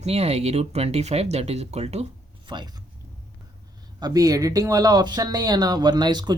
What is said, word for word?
कितनी आएगी, root twenty five that is equal to five. अभी एडिटिंग वाला ऑप्शन नहीं है ना, वरना इसको